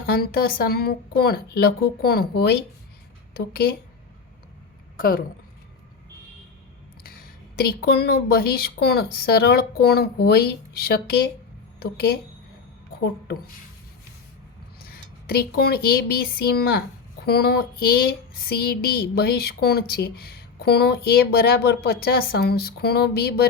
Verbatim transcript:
અંતઃસન્મુખ કોણ લઘુ કોણ હોય? તો કે ખરું. ત્રિકોણનો બહિષ્કોણ સરળ કોણ હોઈ શકે? તો કે ખોટું. ત્રિકોણ એ બી સીમાં ખૂણો એ સી ડી બહિષ્કોણ છે. ખૂણો એ બરાબર પચાસ અંશ, ખૂણો બી બરાબર